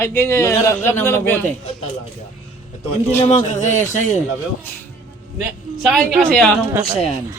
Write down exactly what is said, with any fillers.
Ganyan, harap ka ng mabuti. Talaga. Hindi naman kakaya sa'yo. Hindi. Sa akin kasi ah.